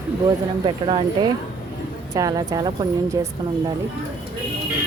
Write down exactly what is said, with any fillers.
భోజనం పెట్టడం అంటే చాలా చాలా పుణ్యం చేసుకుని ఉండాలి.